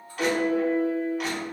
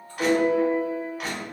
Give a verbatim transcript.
(no speech)